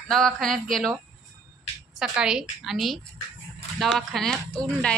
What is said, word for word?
दवाखान्यात गेलो सकाळी आणि दवाखान्यातून डाय